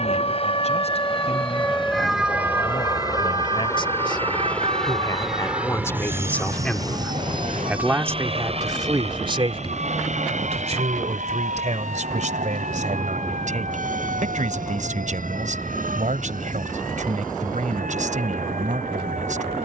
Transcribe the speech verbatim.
He had just been made Emperor by a mortal named Maximus, who had at once made himself emperor. At last they had to flee for safety to two or three towns which the Vandals had not yet taken. The victories of these two generals largely helped to make the reign of Justinian remarkable in history.